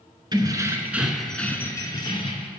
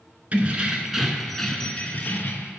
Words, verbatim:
(no speech)